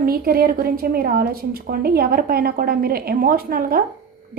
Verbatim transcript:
మీ career గురించి మీరు ఆలోచించుకోండి. ఎవరిపైన కూడా మీరు ఎమోషనల్గా